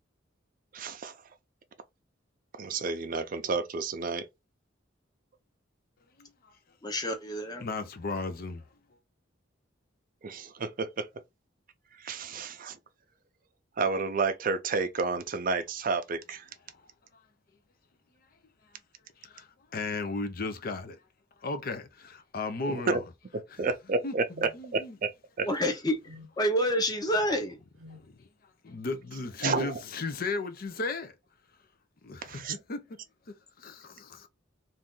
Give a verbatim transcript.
I'm gonna say you're not gonna talk to us tonight. Michelle, you there? Not surprising. I would have liked her take on tonight's topic. And we just got it. Okay. Uh, moving on. wait, wait, what did she say? The, the, she, just, she said what she said.